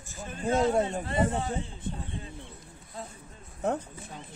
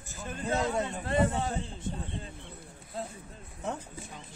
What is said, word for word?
Buraya gidelim. Hadi bakayım. Ha?